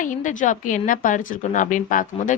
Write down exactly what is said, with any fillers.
இந்த ஜாப்க்கு என்ன படிச்சிருக்கணும் அப்படின்னு பார்க்கும்போது